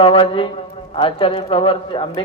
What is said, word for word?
आचार्य प्रवर आंबेडकर